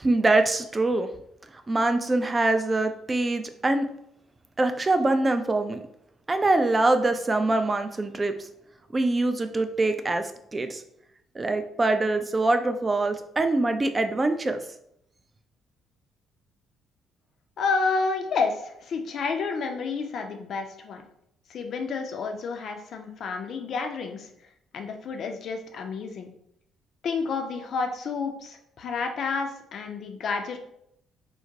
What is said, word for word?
That's true. Monsoon has a Tej and Raksha Bandhan for me. And I love the summer monsoon trips we used to take as kids, like puddles, waterfalls, and muddy adventures. Uh, yes, see, childhood memories are the best one. See, winters also has some family gatherings, and the food is just amazing. Think of the hot soups, parathas, and the gajar